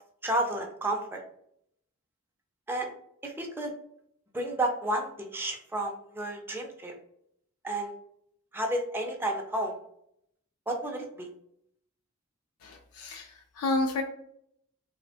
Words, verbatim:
travel and comfort. And if you could bring back one dish from your dream trip and have it anytime at home, what would it be? Um, for